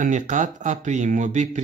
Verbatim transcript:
النقاط A' و B'